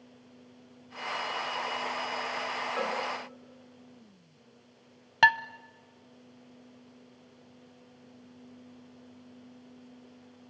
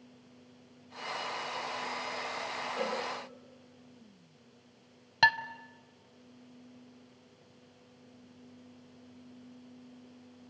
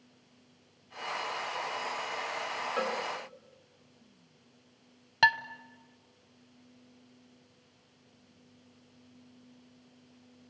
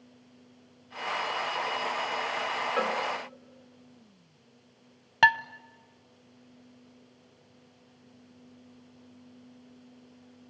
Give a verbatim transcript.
(no speech)